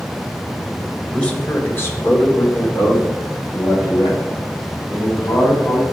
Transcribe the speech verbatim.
Lucifer exploded with an oath and left erect. When he caught upon